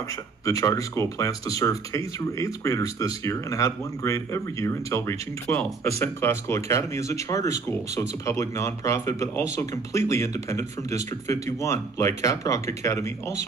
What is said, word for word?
The charter school plans to serve K through eighth graders this year and add one grade every year until reaching twelve. Ascent Classical Academy is a charter school, so it's a public nonprofit but also completely independent from District fifty-one. Like Caprock Academy, also